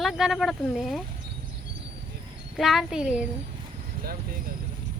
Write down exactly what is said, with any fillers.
కనపడుతుంది, క్లారిటీ లేదు.